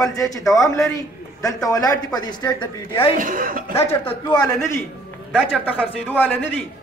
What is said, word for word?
بل ځای چې دوام لري دلته ولاړ دي په دې سټیټ د پی ټي آی دا چېرته تلو واله نه دي دا چېرته خرڅېدو واله نه دي